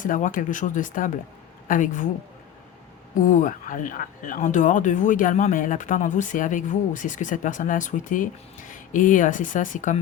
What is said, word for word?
c'est d'avoir quelque chose de stable avec vous. Ou en dehors de vous également, mais la plupart d'entre vous, c'est avec vous. C'est ce que cette personne-là a souhaité. Et euh, c'est ça, c'est comme